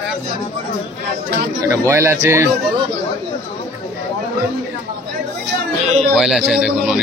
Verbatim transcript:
একটা বয়েল আছে, বয়েল আছে দেখুন।